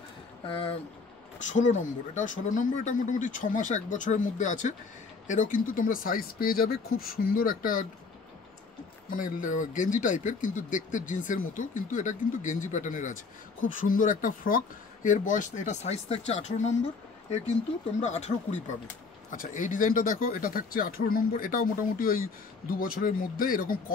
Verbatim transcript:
ষোলো নম্বর, এটা ষোলো নম্বর, এটা মোটামুটি ছ মাস এক বছরের মধ্যে আছে। এরও কিন্তু তোমরা সাইজ পেয়ে যাবে। খুব সুন্দর একটা মানে গেঞ্জি টাইপের, কিন্তু দেখতে জিন্সের মতো, কিন্তু এটা কিন্তু গেঞ্জি প্যাটার্নের আছে। খুব সুন্দর একটা ফ্রক। এর বয়স, এটা সাইজ থাকছে আঠেরো নম্বর, এ কিন্তু তোমরা আঠেরো কুড়ি পাবে। আচ্ছা, এই ডিজাইনটা দেখো, এটা থাকছে আঠেরো নম্বর, এটাও মোটামুটি ওই দু বছরের মধ্যে এরকম